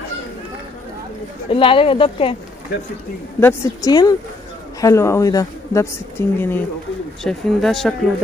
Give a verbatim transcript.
اللي عليه ده بكام؟ ده بستين. ده بستين؟ حلو قوي ده، ده بستين جنيه. شايفين ده شكله ده